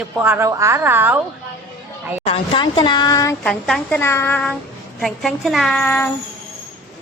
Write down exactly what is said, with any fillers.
po araw-araw ay tang tang tanang, tang tang tanang, tang tang tanang.